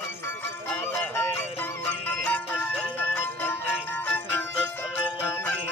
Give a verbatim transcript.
(no speech)